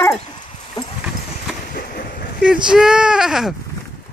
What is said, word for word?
Good job!